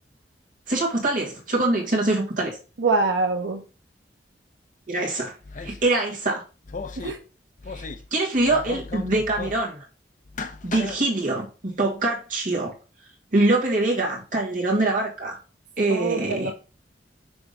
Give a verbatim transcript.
Sejam postales. Yo con dirección a sellos postales. Wow. Era esa. Era esa. ¿Quién escribió el Decamerón? Virgilio, Boccaccio, Lope de Vega, Calderón de la Barca. Eh,